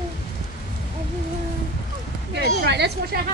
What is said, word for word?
Good. Right, let's wash our hands.